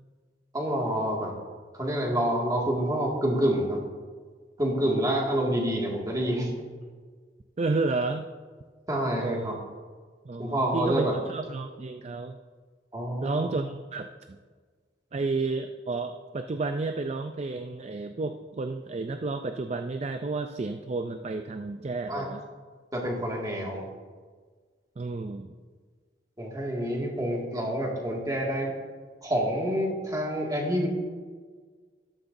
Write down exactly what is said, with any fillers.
ต้องรอแบบเขาเรียกอะไรรอรอคุณพ่อกึ่มๆครับกึ่มๆแล้วอารมณ์ดีๆเนี่ยผมจะได้ยิน เออเหรอ ใช่ครับอ๋อคุณพ่อพี่ก็เขาจะแบบเป็นคนชอบร้องเพลงเขาอ๋ร้องจนอแบบไปออกปัจจุบันเนี่ยไปร้องเพลงไอ้พวกคนไอ้นักร้องปัจจุบันไม่ได้เพราะว่าเสียงโทนมันไปทางแจ๊สอ่าอะนะจะเป็นคนละแนวอืมผมถ้าอย่างนี้พี่พงษ์ร้องแบบโทนแจ้ได้ของทางแอนดี้